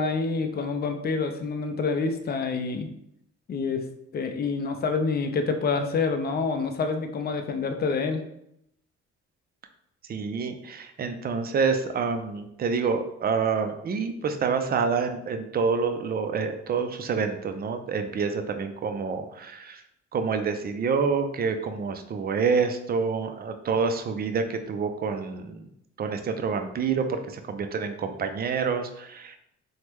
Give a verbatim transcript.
ahí con un vampiro haciendo una entrevista y, y, este, y no sabes ni qué te puede hacer, ¿no? O no sabes ni cómo defenderte de él. Sí, entonces am, te digo, ah, y pues está basada en, en todo lo, lo, eh, todos sus eventos, ¿no? Empieza también como cómo él decidió, que cómo estuvo esto, a toda su vida que tuvo con, con este otro vampiro, porque se convierten en compañeros.